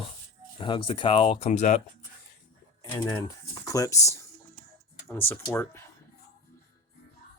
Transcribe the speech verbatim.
hugs the cowl, comes up, and then clips on the support.